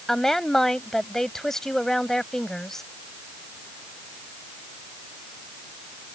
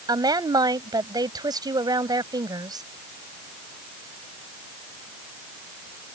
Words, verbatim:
A man might, but they'd twist you around their fingers.